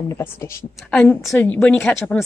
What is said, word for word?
in the bus station. And so when you catch up on a